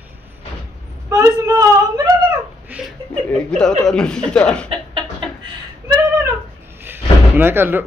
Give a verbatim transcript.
በስመ አብ ምን ነው ግጣ ግጣ ነው ግጣ ምን ነው ምን አቀለው